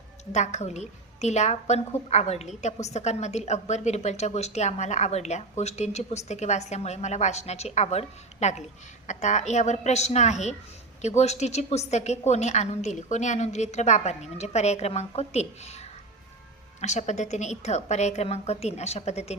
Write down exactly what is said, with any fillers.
दाखवली, तिला पण खूप आवडली. त्या पुस्तकांमधील अकबर बिरबलच्या गोष्टी आम्हाला आवडल्या. गोष्टींची पुस्तके वाचल्यामुळे मला वाचनाची आवड लागली. आता यावर प्रश्न आहे की गोष्टीची पुस्तके कोणी आणून दिली? कोणी आणून दिली तर बाबांनी, म्हणजे पर्याय क्रमांक तीन. अशा पद्धतीने इथं पर्याय क्रमांक तीन अशा पद्धतीने